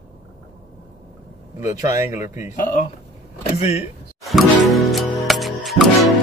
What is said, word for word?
The little triangular piece. Uh-oh. You see it?